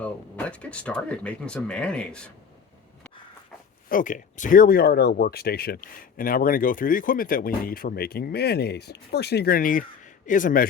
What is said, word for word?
So let's get started making some mayonnaise. Okay, so here we are at our workstation, and now we're going to go through the equipment that we need for making mayonnaise. First thing you're going to need is a measuring